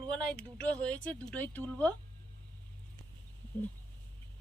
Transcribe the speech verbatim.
তুলবো না, দুটো হয়েছে দুটোই তুলবো।